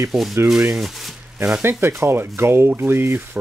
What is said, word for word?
people doing, and I think they call it gold leaf